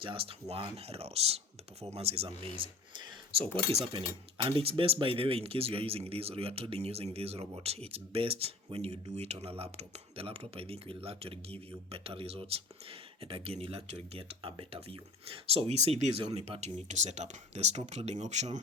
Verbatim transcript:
just one loss. The performance is amazing. So what is happening? And it's best, by the way, in case you are using this or you are trading using this robot, it's best when you do it on a laptop. The laptop, I think, will actually give you better results. And again, you'll actually get a better view. So we say this is the only part you need to set up. The stop trading option,